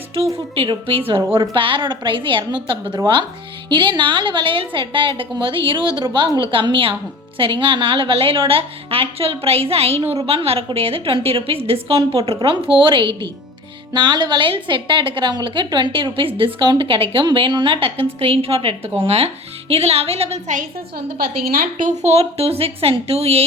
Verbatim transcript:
Two fifty rupees வரும். ஒரு பேரோட ப்ரைஸ் இரநூத்தம்பது ரூபா. இதே நாலு வளையல் செட்டாக எடுக்கும்போது இருபது ரூபா உங்களுக்கு கம்மியாகும். சரிங்களா? நாலு வளையலோட ஆக்சுவல் ப்ரைஸ் ஐநூறுரூபான்னு வரக்கூடியது டுவெண்ட்டி ருபீஸ் டிஸ்கவுண்ட் போட்டிருக்கிறோம், ஃபோர் எயிட்டி. நாலு வளையல் செட்டாக எடுக்கிறவங்களுக்கு டுவெண்ட்டி ருபீஸ் டிஸ்கவுண்ட் கிடைக்கும். வேணும்னா டக்குன்னு ஸ்க்ரீன்ஷாட் எடுத்துக்கோங்க. இதில் அவைலபிள் சைஸஸ் வந்து பார்த்தீங்கன்னா two four two six and two eight